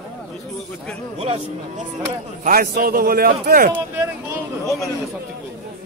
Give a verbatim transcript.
Qaysi savdo bo'lyapti? o'n millionga sotdik.